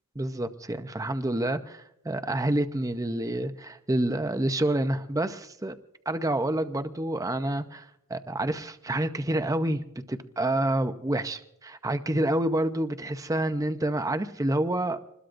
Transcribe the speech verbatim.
بالظبط يعني، فالحمد لله آه، أهلتني لل... لل... للشغل هنا. بس أرجع وأقول لك برضو أنا آه، عارف في حاجات كتيرة قوي بتبقى وحشة، حاجات كتير قوي برضو بتحسها إن أنت ما عارف اللي هو